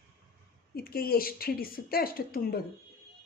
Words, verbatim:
ಇದಕ್ಕೆ ಎಷ್ಟು ಹಿಡಿಸುತ್ತೆ ಅಷ್ಟು ತುಂಬೋದು.